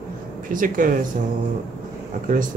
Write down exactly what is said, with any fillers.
피지컬에서 아킬레스